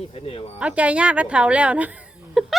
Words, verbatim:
เอาใจยากแล้วเท่าแล้วนะ